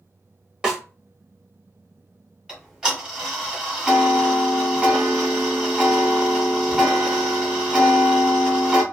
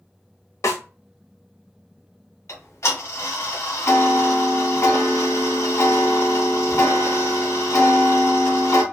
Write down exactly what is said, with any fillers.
(no speech)